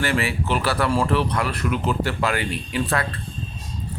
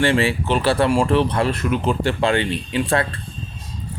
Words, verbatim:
নেমে কলকাতা মোটেও ভালো শুরু করতে পারেনি। ইনফ্যাক্ট